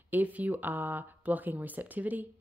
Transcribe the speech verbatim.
If you are blocking receptivity,